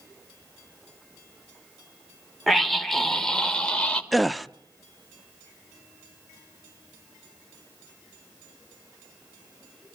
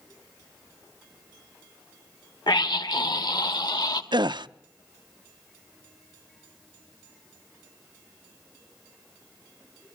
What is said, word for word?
Ugh.